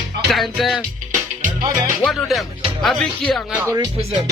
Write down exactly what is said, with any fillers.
Time time. Okay. What do them? I be here and I go represent.